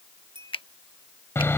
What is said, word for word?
(no speech)